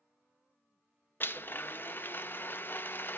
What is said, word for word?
(no speech)